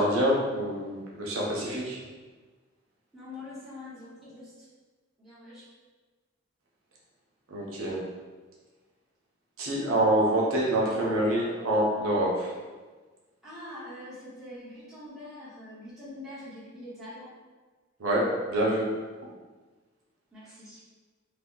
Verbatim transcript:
Indien ou l'océan Pacifique? Non, dans l'océan Indien. Écoute, bien riche. Ok. Qui a inventé l'imprimerie en Europe? Ah, euh, c'était Gutenberg, euh, Gutenberg. Il était allemand. Ouais, bien vu. Merci.